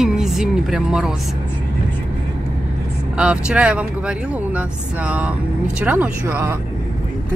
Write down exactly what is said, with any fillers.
Не зимний прям мороз. А, вчера я вам говорила, у нас, а, не вчера ночью, а